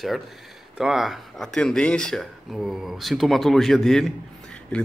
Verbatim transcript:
certo? Então a, a tendência, no, a sintomatologia dele